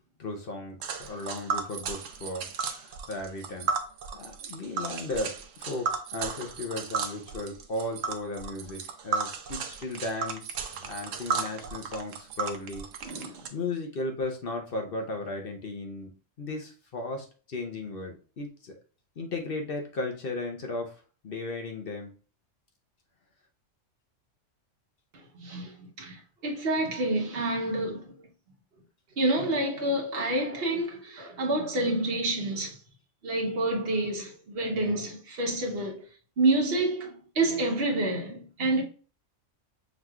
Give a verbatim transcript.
through songs or long before books for the every time. Uh, we learned uh, folk uh, festivals and rituals all through the music. Uh, kids still dance and sing national songs proudly. Music helps us not forget our identity in this fast changing world. It's integrated culture instead of dividing them. Exactly, and uh, you know, like uh, I think about celebrations like birthdays, weddings, festival. Music is everywhere, and